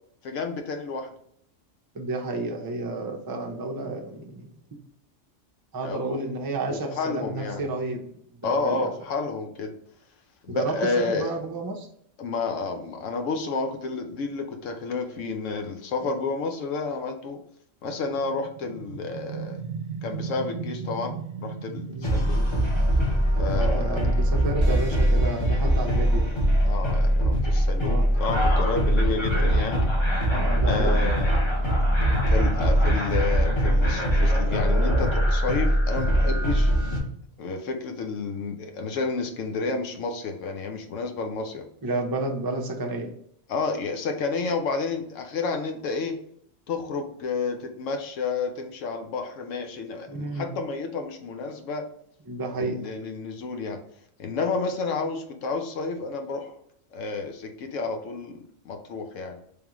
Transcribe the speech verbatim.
في جنب تاني لوحده. دي حقيقة، هي فعلا دولة يعني أقدر أقول إن هي عايشة في سلام وحالهم نفسي يعني. رهيب. ده اه اه حقيقة في فعلا. حالهم كده بقى. جربت السفر بقى جوه مصر؟ ما ما- انا بص، ما هو كنت ال- دي اللي كنت هكلمك فيه، ان السفر جوه مصر ده انا عملته. مثلا انا رحت ال... آه، كان بسبب الجيش طبعا، رحت السلوم. ف أنا كنت سافرت يا باشا كده لحد على ليبيا. اه رحت السلوم، طبعا كنت قريب من ليبيا جدا يعني. اه ده حقيقة. آه في ال... في ال... في, ال... في ال... يعني ان انت تروح تصيف، انا ما بحبش فكرة ال... انا شايف ان اسكندرية مش مصيف، يعني هي مش مناسبة للمصيف. يعني بلد بلد سكنية. اه يا سكنية، وبعدين اخرها ان انت ايه، تخرج آه، تتمشى، تمشي على البحر ماشي، إنما حتى مم. ميتها مش مناسبة ده لل- حقيقة. للنزول يعني. انما مثلا عاوز، كنت عاوز صيف، انا بروح آه، سكتي على طول مطروح يعني.